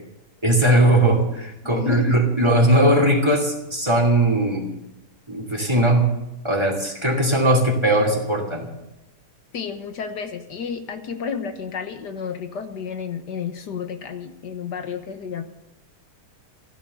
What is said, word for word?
es algo, como, lo- los nuevos ricos son, pues sí, ¿no? O sea, s- creo que son los que peor se portan. Sí, muchas veces. Y aquí, por ejemplo, aquí en Cali, los nuevos ricos viven en, en el sur de Cali, en un barrio que se llama